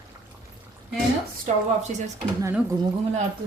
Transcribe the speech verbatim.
నేను stove off చేసేసుకుంటున్నాను. గుమగుమలాడుతూ